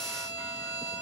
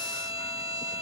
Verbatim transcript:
(no speech)